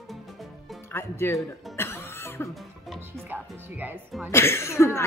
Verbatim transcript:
I, dude. She's got this, you guys. Come on.